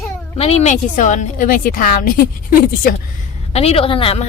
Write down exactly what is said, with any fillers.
มานี่แม่สิสอนเออแม่สิถามนี่แม่สิสอนอันนี้โดดขนาดมา